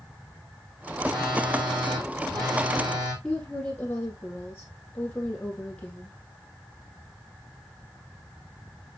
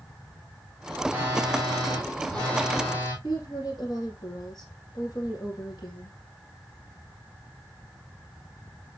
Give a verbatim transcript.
You have heard it of other girls, over and over again.